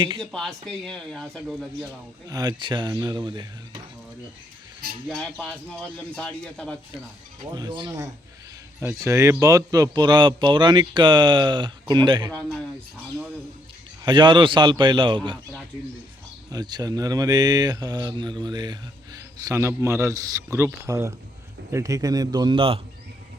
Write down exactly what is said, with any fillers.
के pass के ही हैं, यहाँ से डोलरिया गाँव के। अच्छा, नर्मदे। और यहाँ पास में और लमसाड़ी है तबक्षणा, वो दोनों है। अच्छा, ये बहुत पुरा पौराणिक कुंड है, पुराना स्थान और हजारों साल पहला होगा। प्राचीन। अच्छा, नर्मदे हर नर्मदे सानप महाराज ग्रुप हा या ठिकाणी दोनदा